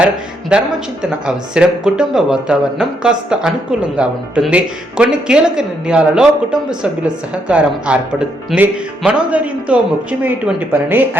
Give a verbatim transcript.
ధర్మచింతన అవసరం. కుటుంబ వాతావరణం కాస్త అనుకూలంగా ఉంటుంది. కొన్ని కీలక నిర్ణయాలలో కుటుంబ సభ్యుల సహకారం ఏర్పడుతుంది. మనోధైర్యంతో ముఖ్యమైనటువంటి పనిని